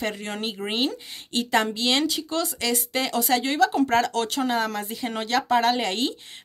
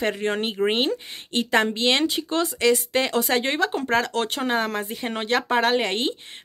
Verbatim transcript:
Ferrioni Green. Y también, chicos, este, o sea, yo iba a comprar ocho nada más. Dije, no, ya párale ahí.